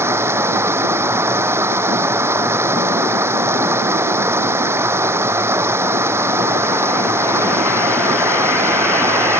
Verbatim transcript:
(no speech)